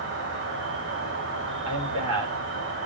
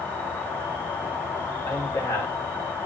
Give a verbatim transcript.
I'm bad.